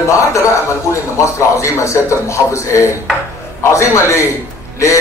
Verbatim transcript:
النهارده بقى ما نقول ان مصر عظيمه، سياده المحافظ قال عظيمه ليه؟ ليه؟